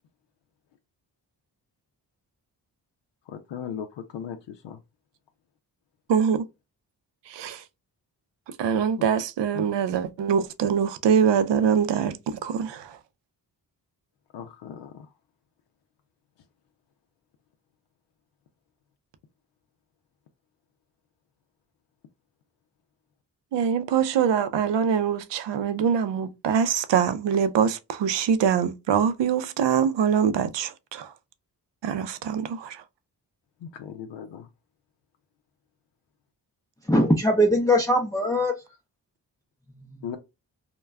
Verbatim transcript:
فاطمه لپاتو نکشم. الان دست بهم نزن، نقطه نقطه بدنم درد میکنه. آخه یعنی پا شدم الان امروز چمدونمو بستم، لباس پوشیدم، راه بیفتم، حالم بد شد، نرفتم دوباره. خیلی بده. Kabedin kaşan var. Ne?